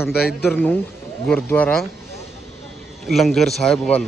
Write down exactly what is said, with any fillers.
ਆਂਦਾ ਇੱਧਰ ਨੂੰ ਗੁਰਦੁਆਰਾ ਲੰਗਰ ਸਾਹਿਬ ਵੱਲ।